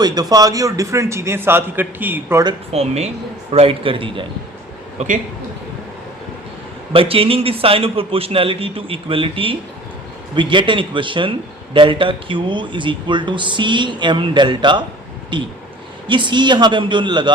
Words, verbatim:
एक दफ़ा आ गई और डिफरेंट चीज़ें साथ इकट्ठी प्रोडक्ट फॉर्म में राइट कर दी जाएंगी. Okay, by changing this sign of proportionality to equality we get an equation delta Q is equal to C M delta T. ये सी यहाँ पे हम जो लगा